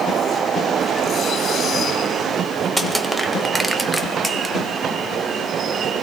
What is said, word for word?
(no speech)